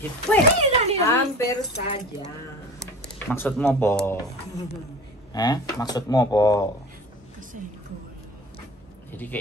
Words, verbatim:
Hampir saja. Maksudmu apa? Eh, maksudmu apa? Jadi kayak